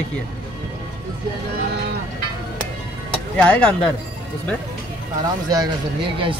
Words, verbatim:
देखिए ये आएगा अंदर, उसमें आराम से आएगा सर। ये क्या